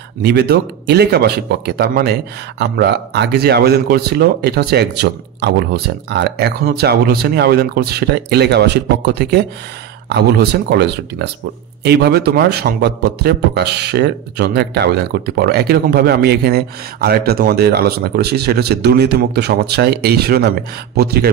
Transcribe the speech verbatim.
নিবেদক এলাকাবাসীর পক্ষে, তার মানে আমরা আগে যে আবেদন করছিল এটা হচ্ছে একজন আবুল হোসেন, আর এখন হচ্ছে আবুল হোসেনই আবেদন করছে, সেটা এলাকাবাসীর পক্ষ থেকে আবুল হোসেন কলেজ রোড দিনাজপুর। এইভাবে তোমার সংবাদপত্রে প্রকাশের জন্য একটা আবেদন করতে পারো। একই রকমভাবে আমি এখানে আরেকটা তোমাদের আলোচনা করেছি, সেটা হচ্ছে দুর্নীতিমুক্ত সমাজ চাই এই শিরোনামে পত্রিকায়